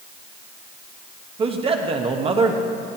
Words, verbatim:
Who's dead then, old mother?